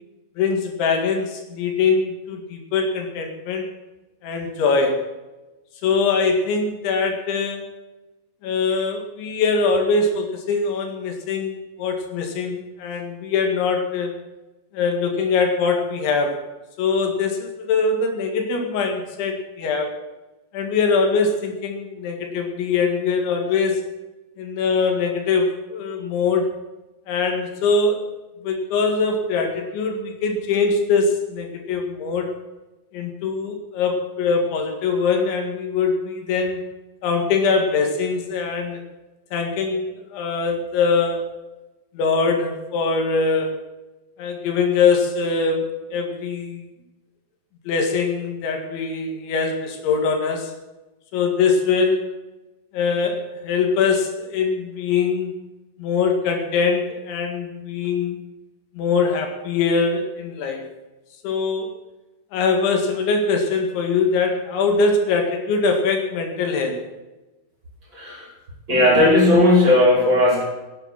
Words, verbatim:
brings balance, leading to deeper contentment and joy. So I think that uh, uh, we are always focusing on missing what's missing, and we are not uh, uh, looking at what we have. So this is because of the negative mindset we have, and we are always thinking negatively, and we are always in a negative uh, mode. And so, because of gratitude, we can change this negative mode into a, a positive one, and we would be then counting our blessings and thanking uh, the Lord for uh, uh, giving us uh, every blessing that we He has bestowed on us. So this will uh, help us in being more content and being more happier in life. So I have a similar question for you, that how does gratitude affect mental health? Yeah, thank you so much uh, for asking.